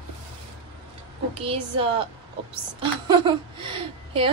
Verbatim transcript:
cookies uh, oops